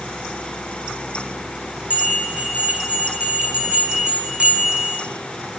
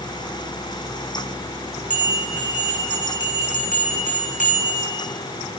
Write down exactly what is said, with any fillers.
(no speech)